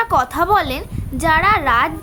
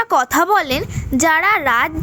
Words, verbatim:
কথা বলেন যারা রাত